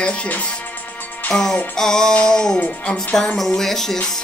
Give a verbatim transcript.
Oh, oh, I'm spermalicious.